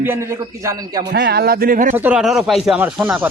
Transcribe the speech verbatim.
Record কি জানেন কেমন? হ্যাঁ, আল্লাহ দিলে সতেরো আঠারো পাইছে আমার শোনা কথা।